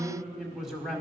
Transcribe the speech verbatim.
it was a remedy.